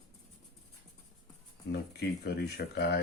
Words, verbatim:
નક્કી કરી શકાય.